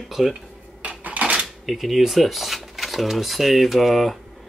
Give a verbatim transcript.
clip, you can use this. So to save uh,